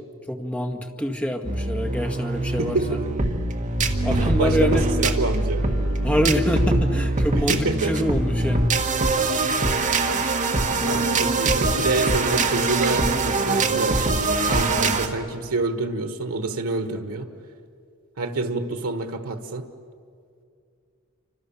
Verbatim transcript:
Çok mantıklı bir şey yapmışlar. Gerçekten öyle bir şey varsa. Adamlar yani... Harbiden çok mantıklı bir çözüm olmuş yani. Sen kimseyi öldürmüyorsun, o da seni öldürmüyor. Herkes mutlu sonla kapatsın.